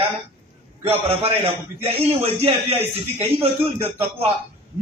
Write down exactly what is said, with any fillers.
kwa barabara inakupitia ili Wajir pia isifike. Hivyo tu ndio tutakuwa